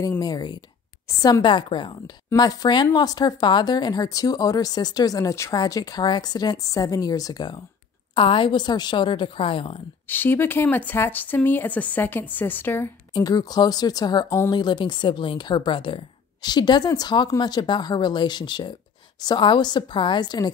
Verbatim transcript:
getting married. Some background. My friend lost her father and her two older sisters in a tragic car accident seven years ago. I was her shoulder to cry on. She became attached to me as a second sister and grew closer to her only living sibling, her brother. She doesn't talk much about her relationship, so I was surprised and